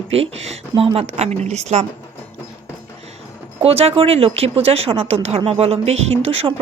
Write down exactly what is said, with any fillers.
শিল্পী মোহাম্মদ আমিনুল ইসলাম। কোজাগরে লক্ষ্মী পূজা সনাতন ধর্মাবলম্বী হিন্দু